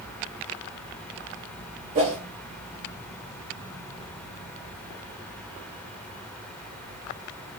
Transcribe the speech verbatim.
(no speech)